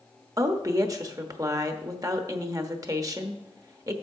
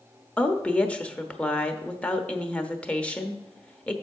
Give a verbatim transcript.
Oh, Beatrice replied, without any hesitation, it